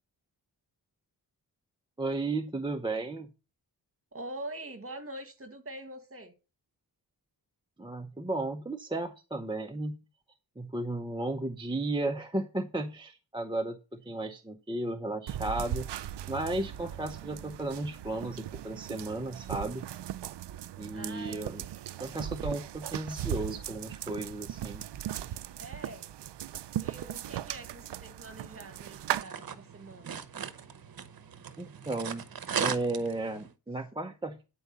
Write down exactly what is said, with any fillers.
Oi, tudo bem? Oi, boa noite, tudo bem você? Ah, que bom, tudo certo também. Depois de um longo dia, agora eu tô um pouquinho mais tranquilo, relaxado. Mas confesso que já tô fazendo uns planos aqui pra semana, sabe? E Ai, eu confesso que eu tô um pouquinho ansioso por umas coisas assim. é. E o que que é que você tem planejado aí pra, pra semana? Então, é, na quarta-feira.